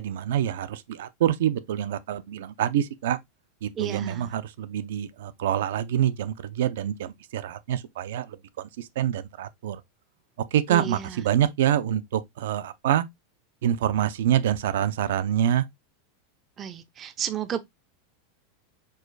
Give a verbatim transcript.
Di mana ya harus diatur sih, betul yang Kakak bilang tadi sih, Kak, gitu ya memang Iya. harus lebih dikelola lagi nih jam kerja dan jam istirahatnya supaya lebih konsisten dan teratur. Oke, Kak, makasih Iya. banyak ya untuk, eee, apa, informasinya dan saran-sarannya. Baik, semoga